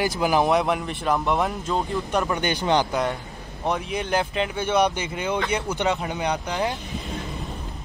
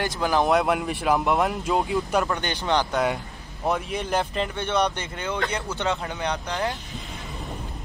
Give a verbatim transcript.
बना हुआ है वन विश्राम भवन, जो कि उत्तर प्रदेश में आता है। और ये लेफ्ट हैंड पे जो आप देख रहे हो ये उत्तराखंड में आता है।